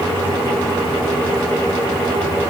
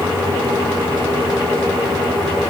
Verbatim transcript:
(no speech)